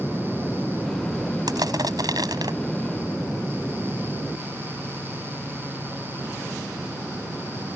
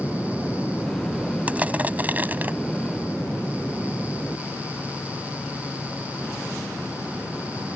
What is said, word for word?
(no speech)